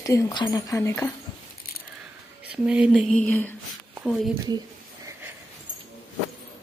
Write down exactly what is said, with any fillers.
तो हूँ खाना खाने का, इसमें नहीं है कोई भी